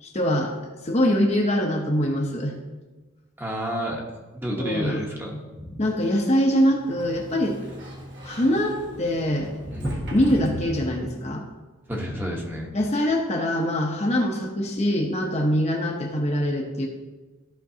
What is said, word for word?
人はすごい余裕があるなと思います。ああ、ど、どういうあれですか？なんか野菜じゃなく、やっぱり花って見るだけじゃないですか。そうです、そうですね。野菜だったら、まあ、花も咲くし、まあ、あとは実がなって食べられるっていう